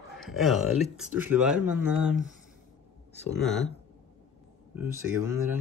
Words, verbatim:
Ja, det er litt stusslig vær, men uh, sånn er det. Usikker på om dere